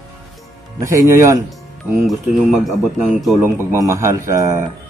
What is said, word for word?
Nasa inyo yon kung gusto nyo mag-abot ng tulong pagmamahal sa